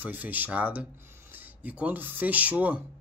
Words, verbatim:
foi fechada. E quando fechou,